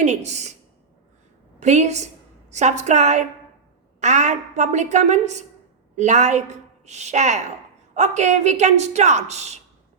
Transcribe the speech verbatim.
minutes. Please subscribe, add public comments, like, share. Okay, we can start.